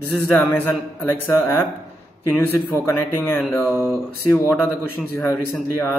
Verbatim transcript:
This is the Amazon Alexa app. You can use it for connecting and uh, see what are the questions you have recently asked.